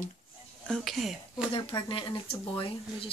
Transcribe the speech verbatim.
Okay. Well, they're pregnant and it's a boy. They just